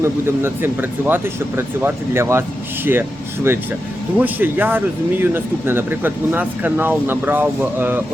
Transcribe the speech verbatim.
Ми будемо над цим працювати, щоб працювати для вас ще швидше. Тому що я розумію наступне. Наприклад, у нас канал набрав